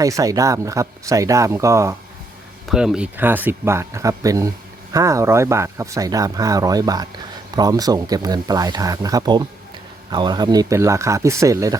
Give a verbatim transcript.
ให้ใส่ด้ามนะครับใส่ด้ามก็เพิ่มอีกห้าสิบบาทนะครับเป็นห้าร้อยบาทครับใส่ด้ามห้าร้อยบาทพร้อมส่งเก็บเงินปลายทางนะครับผมเอาละครับนี่เป็นราคาพิเศษเลยนะครับ